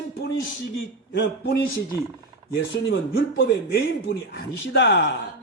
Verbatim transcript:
분이시기, 어, 분이시지 예수님은 율법의 메인 분이 아니시다.